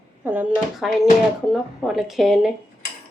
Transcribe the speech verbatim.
আর আমরা খাইনি এখনো, বলে খেয়ে নে।